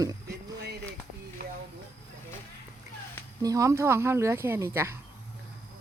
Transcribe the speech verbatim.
นี่หอมทองเข้าเหลือแค่นี้จ้ะ